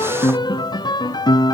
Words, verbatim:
(no speech)